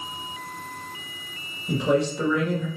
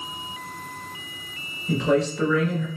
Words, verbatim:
He placed the ring in her